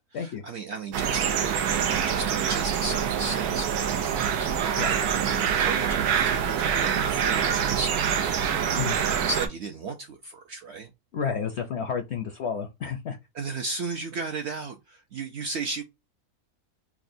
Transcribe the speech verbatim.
Thank you. I mean, I mean, just, you said you didn't want to at first, right? Right. It was definitely a hard thing to swallow. And then as soon as you got it out, you you say she